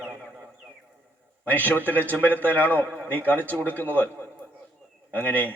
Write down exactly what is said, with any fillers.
മനുഷ്യത്വത്തിന്റെ ചെമ്പരത്താലാണോ നീ കാണിച്ചു കൊടുക്കുന്നത്? അങ്ങനെ